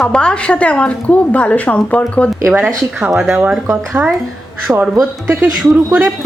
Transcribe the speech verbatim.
সবার সাথে আমার খুব ভালো সম্পর্ক। এবার আসি খাওয়া দাওয়ার কথায়। শরবত থেকে শুরু করে